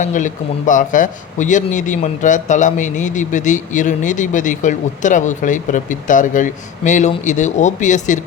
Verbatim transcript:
வாரங்களுக்கு முன்பாக உயர்நீதிமன்ற தலைமை நீதிபதி இரு நீதிபதிகள் உத்தரவுகளை பிறப்பித்தார்கள். மேலும் இது ஓபிஎஸ்ஸிற்கு